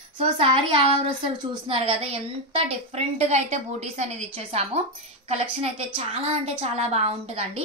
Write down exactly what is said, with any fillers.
So sari all over అసలు చూస్తున్నారు కదా ఎంత డిఫరెంట్ గా అయితే బూటీస్ అనేది ఇచ్చేసాము. కలెక్షన్ అయితే చాలా అంటే చాలా బాగుంటుందండి.